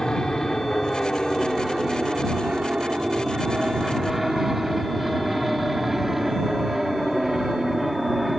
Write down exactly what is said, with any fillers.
(no speech)